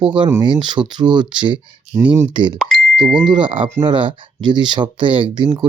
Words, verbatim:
প্রকার মেন শত্রু হচ্ছে নিম তেল। তো বন্ধুরা, আপনারা যদি সপ্তাহে একদিন করে